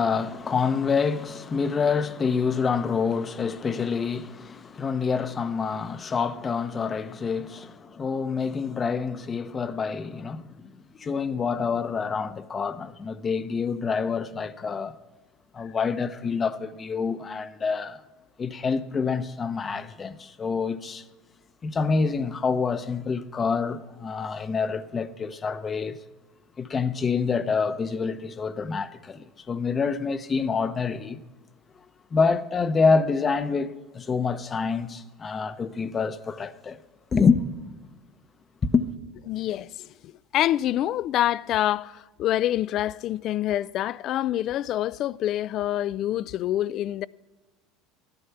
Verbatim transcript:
Convex mirrors they used on roads, especially you know near some uh, sharp turns or exits, so making driving safer by you know showing whatever around the corners. You know they give drivers like a, a wider field of a view, and uh, it helps prevent some accidents. So it's it's amazing how a simple curve uh, in a reflective surface it can change that uh, visibility so dramatically. So mirrors may seem ordinary, but uh, they are designed with so much science uh, to keep us protected. Yes. And you know that uh, very interesting thing is that uh, mirrors also play a huge role in the